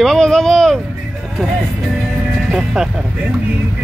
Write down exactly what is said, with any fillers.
¡Vamos, vamos!